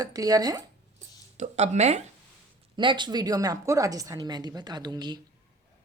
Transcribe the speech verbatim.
Clear है? तो अब मैं नेक्स्ट वीडियो में आपको राजस्थानी मेहंदी बता दूंगी।